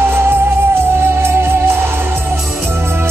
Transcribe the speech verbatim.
(no speech)